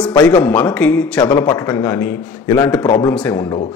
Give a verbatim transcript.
పైగా మనకి చెదలు పట్టడం కానీ ఇలాంటి ప్రాబ్లమ్స్ ఏ ఉండవు.